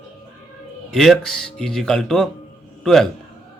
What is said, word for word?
X is equal to twelve.